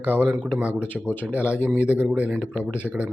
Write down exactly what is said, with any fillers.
కావాలనుకుంటే మాకు కూడా చెప్పవచ్చండి. అలాగే మీ దగ్గర కూడా ఇలాంటి ప్రాపర్టీస్ ఎక్కడ